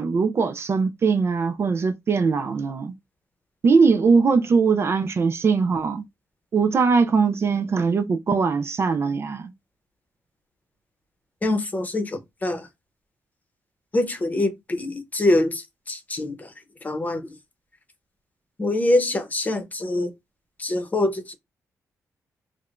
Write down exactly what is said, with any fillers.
如果生病啊，或者是变老呢，迷你屋或租屋的安全性齁，无障碍空间可能就不够完善了呀。这样说是有的，会存一笔自有基金吧，以防万一。我也想象之之后自己